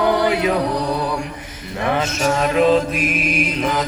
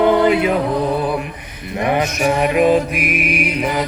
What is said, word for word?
Його, наша родина